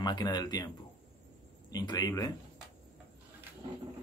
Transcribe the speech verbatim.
Máquina del tiempo. Increíble, ¿eh?